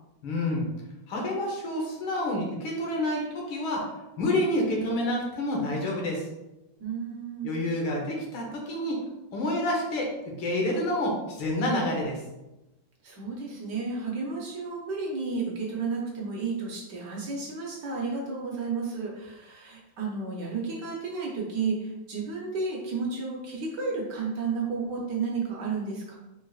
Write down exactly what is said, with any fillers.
うん、励ましを素直に受け取れないときは、無理に受け止めなくても大丈夫です。うーん。余裕ができたときに思い出して受け入れるのも自然な流れです。そうですね。励ましを無理に受け取らなくてもいいとして安心しました。ありがとうございます。あの、やる気が出ないとき、自分で気持ちを切り替える簡単な方法って何かあるんですか？